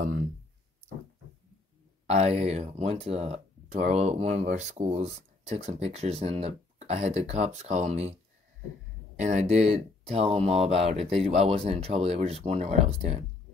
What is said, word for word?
Um, I went to, the, to our, one of our schools, took some pictures, and the, I had the cops call me, and I did tell them all about it. They, I wasn't in trouble. They were just wondering what I was doing.